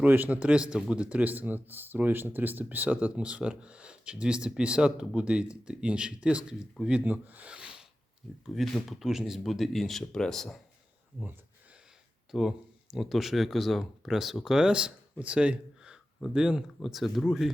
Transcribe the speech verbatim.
Строїш на триста, буде триста, строїш на триста п'ятдесят атмосфер чи двісті п'ятдесят, то буде інший тиск, відповідно, відповідно потужність буде інша преса. От. То, от то, що я казав, прес ОКС, оцей один, оце другий.